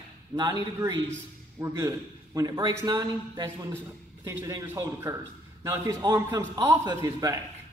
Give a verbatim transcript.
ninety degrees, we're good. When it breaks ninety, that's when the potentially dangerous hold occurs. Now, if his arm comes off of his back,